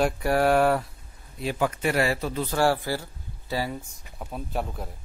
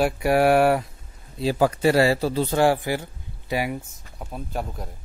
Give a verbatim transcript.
तक ये पकते रहे तो दूसरा फिर टैंक्स अपन चालू करें।